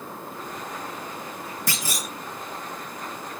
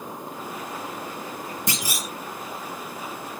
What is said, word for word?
(no speech)